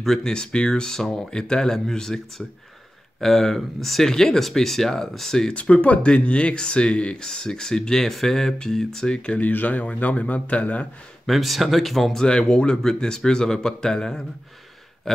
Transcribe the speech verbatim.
Britney Spears sont, étaient à la musique, tu sais. Euh, c'est rien de spécial. C'est, tu peux pas dénier que c'est, que c'est, que c'est bien fait, puis tu sais, que les gens ont énormément de talent. Même s'il y en a qui vont me dire hey, « Wow, là, Britney Spears avait pas de talent. »